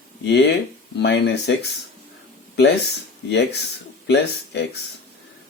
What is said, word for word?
a minus x plus x plus x.